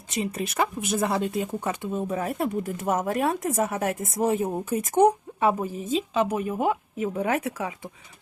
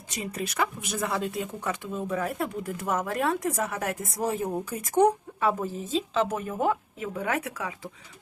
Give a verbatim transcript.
чи інтрижка. Вже загадуйте, яку карту ви обираєте. Буде два варіанти. Загадайте свою кицьку, або її, або його, і обирайте карту.